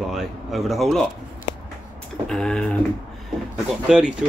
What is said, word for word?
over the whole lot. Um, I've got thirty-two